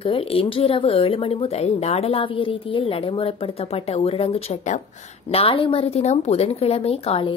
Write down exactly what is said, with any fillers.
கீழ் இன்றிரவு ஏழு மணி முதல் நாடளாவிய ரீதியில் நடைமுறைப்படுத்தப்பட்ட ஊரடங்கு சட்டம் நாளை மறுதினம் புதன்கிழமை காலை